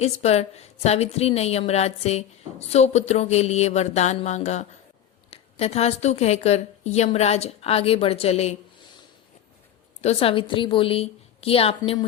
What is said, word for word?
इस पर सावित्री ने यमराज से सौ पुत्रों के लिए वरदान मांगा। तथास्तु कहकर यमराज आगे बढ़ चले तो सावित्री बोली कि आपने